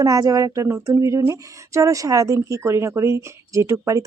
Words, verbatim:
আজ আবার একটা নতুন ভিডিও নিয়ে চলো সারাদিন কি করি না করি যেটুক পারি